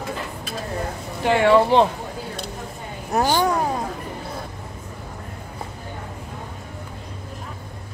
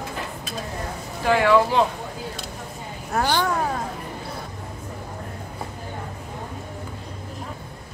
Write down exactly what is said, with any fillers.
加油不？啊。